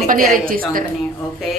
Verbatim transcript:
Paneer ఇచ్చిస్తారు. Okay